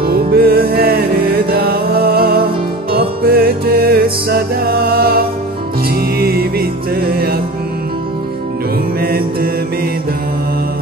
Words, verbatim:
ඔබ හැරදා අපට සදා ජීවිතයක් නොමැත මෙදා